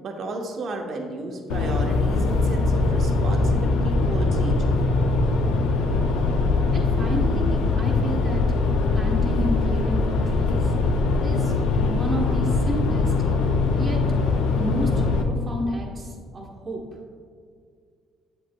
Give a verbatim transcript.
but also our values, priorities, and sense of responsibility towards each other. And finally, I feel that planting and caring for trees is one of the simplest yet most profound acts of hope.